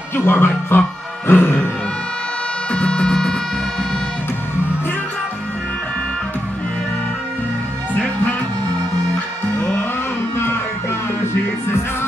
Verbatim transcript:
You are right, fuck. Oh my gosh, it's enough.